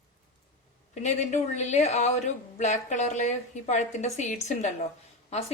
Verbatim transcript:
പിന്നെ ഇതിന്റെ ഉള്ളില് ആ ഒരു ബ്ലാക്ക് കളറില് ഈ പഴത്തിന്റെ സീഡ്സ് ഉണ്ടല്ലോ, ആ